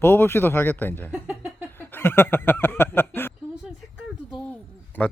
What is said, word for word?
법 없이도 살겠다 이제. 병순 색깔도 너무